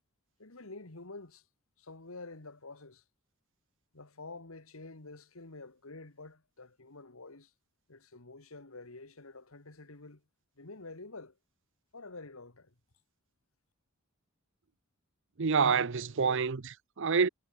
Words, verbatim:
It will need humans somewhere in the process. The form may change, the skill may upgrade, but the human voice, its emotion, variation, and authenticity will remain valuable for a very long time. Yeah, at this point, I